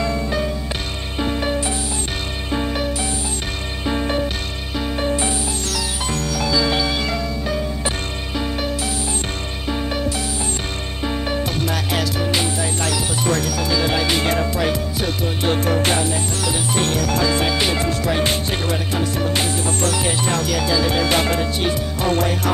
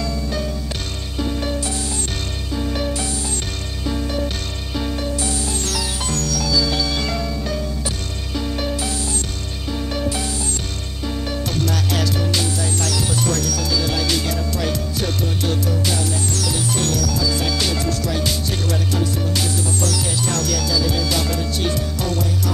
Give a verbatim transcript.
Look around the corner, see my hookers give a fuck cash now. Yeah, that living rough for the cheese. On way home.